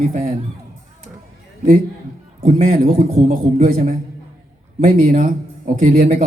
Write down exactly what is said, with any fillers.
มีแฟนนี่คุณแม่หรือว่าคุณครูมาคุมด้วยใช่ไหมไม่มีเนาะโอเคเรียนไปก่อน